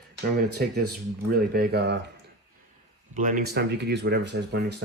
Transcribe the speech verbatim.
And I'm going to take this really big uh, blending stump. You could use whatever size blending stump